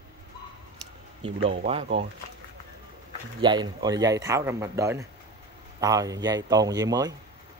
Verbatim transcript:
Nhiều đồ quá con. Dây này, còn dây tháo ra mà đợi nè. Rồi dây toàn dây mới.